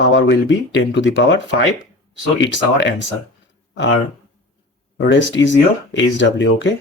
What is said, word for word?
power will be ten to the power five. So it's our answer. Our rest is your H W, okay?